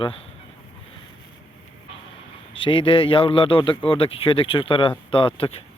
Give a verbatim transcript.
Şeyi de yavruları da oradaki, oradaki köydeki çocuklara dağıttık.